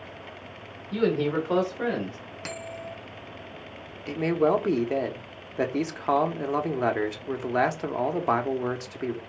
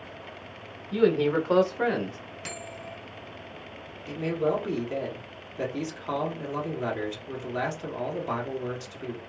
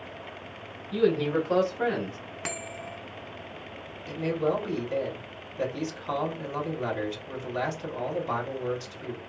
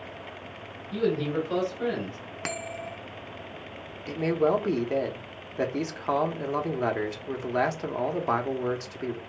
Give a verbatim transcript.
You and he were close friends. It may well be, then, that these calm and loving letters were the last of all the Bible words to be